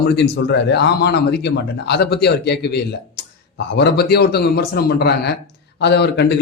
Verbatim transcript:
கமருதீன் சொல்றாரு, ஆமா நான் மதிக்க மாட்டேன்னு. அதை பத்தி அவர் கேட்கவே இல்லை. அவரை பத்தியே ஒருத்தவங்க விமர்சனம் பண்றாங்க, அதை அவர் கண்டுக்கல.